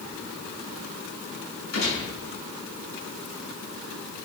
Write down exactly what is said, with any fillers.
(no speech)